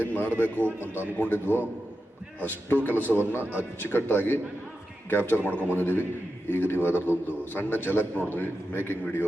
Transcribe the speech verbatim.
ಏನು ಮಾಡಬೇಕು ಅಂತ ಅಂದ್ಕೊಂಡಿದ್ವೋ ಅಷ್ಟು ಕೆಲಸವನ್ನು ಅಚ್ಚುಕಟ್ಟಾಗಿ ಕ್ಯಾಪ್ಚರ್ ಮಾಡ್ಕೊಂಡು ಬಂದಿದ್ದೀವಿ. ಈಗ ನೀವು ಅದರದೊಂದು ಸಣ್ಣ ಝಲಕ್ ನೋಡಿದ್ರಿ ಮೇಕಿಂಗ್ ವಿಡಿಯೋ.